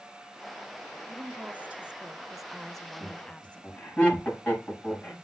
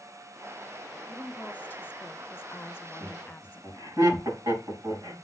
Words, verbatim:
Even Bill's Tesco, his eyes wandered absently.